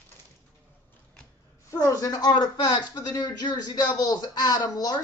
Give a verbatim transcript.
Frozen Artifacts for the New Jersey Devils, Adam Larson.